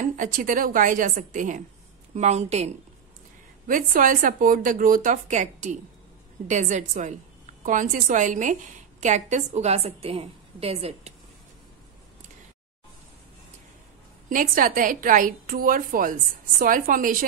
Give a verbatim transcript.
अच्छी तरह उगाए जा सकते हैं। Mountain, which soil support the growth of cacti? Desert soil. कौन सी सॉइल में कैक्टस उगा सकते हैं? डेजर्ट। नेक्स्ट आता है ट्राई ट्रू और फॉल्स। Soil formation